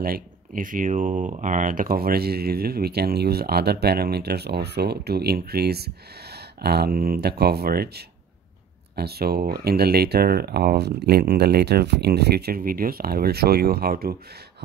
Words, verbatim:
like if you are the coverage is reduced, we can use other parameters also to increase um, the coverage. Uh, so in the later of in the later in the future videos, I will show you how to